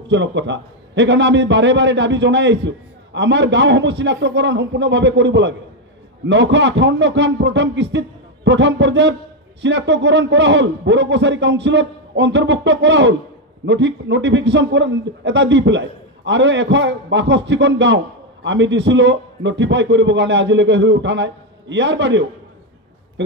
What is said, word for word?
জনক কথা সেইকাৰণে আমি বাৰে বাৰে দাবী জনাই আহিছোঁ আমাৰ গাঁওসমূহ চিনাক্তকৰণ সম্পূৰ্ণভাৱে কৰিব লাগে নশ আঠাৱন্নখন প্ৰথম কিস্তিত প্ৰথম পৰ্যায়ত চিনাক্তকৰণ কৰা হ'ল বড়ো কছাৰী কাউন্সিলত অন্তৰ্ভুক্ত কৰা হ'ল নটিফিকেশ্যন এটা দি পেলাই আৰু এশ বাষষ্ঠিখন গাঁও আমি দিছিলোঁ নটিফাই কৰিবৰ কাৰণে আজিলৈকে হৈ উঠা নাই ইয়াৰ বাদেও